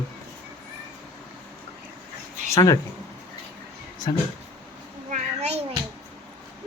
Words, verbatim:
सांगा की सांगा.